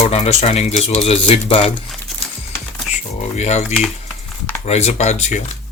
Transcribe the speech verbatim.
Without understanding this was a zip bag. So we have the riser pads here.